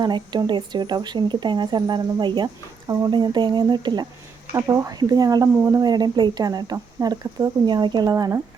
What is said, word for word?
ആണ് ഏറ്റവും ടേസ്റ്റ് കിട്ടുക. പക്ഷേ എനിക്ക് തേങ്ങ ചിരണ്ടാനൊന്നും വയ്യ, അതുകൊണ്ട് ഞാൻ തേങ്ങയൊന്നും ഇട്ടില്ല. അപ്പോൾ ഇത് ഞങ്ങളുടെ മൂന്ന് പേരുടെയും പ്ലേറ്റാണ് കേട്ടോ. നടുക്കത്തത് കുഞ്ഞാവയ്ക്കുള്ളതാണ്.